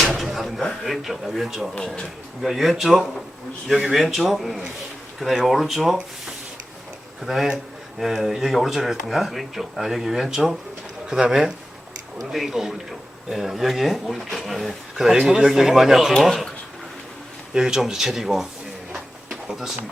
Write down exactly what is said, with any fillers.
좀 다른가? 왼쪽. 아, 왼쪽. 어. 그러니까 왼쪽, 여기 왼쪽, 음. 그 다음에 오른쪽, 그 다음에 예, 여기 오른쪽이었던가? 왼쪽. 아, 여기 왼쪽, 그 다음에 엉덩이가 오른쪽. 예, 여기. 오른쪽. 예, 그 다음에 아, 여기, 여기, 여기 많이 아프고, 여기 좀 제리고. 예. 어떻습니까?